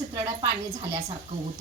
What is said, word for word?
चित्रड्या पाणी झाल्यासारखं होतं.